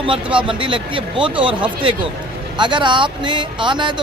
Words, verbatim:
मरतबा मंडी लगती है बुध और हफ्ते को। अगर आपने आना है तो